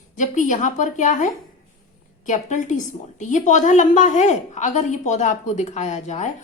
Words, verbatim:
जबकि यहां पर क्या है, कैपिटल टी स्मॉल टी। ये पौधा लंबा है, अगर ये पौधा आपको दिखाया जाए